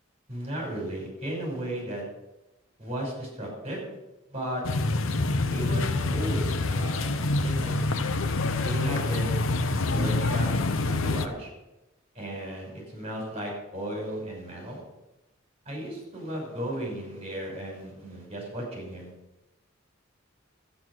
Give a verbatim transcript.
Not really, in a way that was destructive, but it was fully. The novels were challenging to watch, and it smelled like oil and metal. I used to love going in there and you know, just watching it.